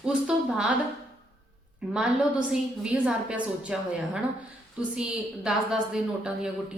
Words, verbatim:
ਉਸ ਤੋਂ ਬਾਅਦ ਮੰਨ ਲਓ ਤੁਸੀਂ ਵੀਹ ਹਜ਼ਾਰ ਰੁਪਇਆ ਸੋਚਿਆ ਹੋਇਆ ਹੈ ਨਾ, ਤੁਸੀਂ ਦਸ ਦਸ ਦੇ ਨੋਟਾਂ ਦੀਆਂ ਗੁੱਟੀਆਂ